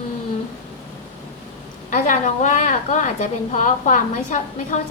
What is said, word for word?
อาจารย์มองว่าก็อาจจะเป็นเพราะความไม่ชอบไม่เข้าใจ